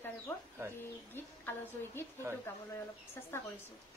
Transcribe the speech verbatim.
গীত আলোচনী গীত সেইটো গাবলৈ অলপ চেষ্টা কৰিছো।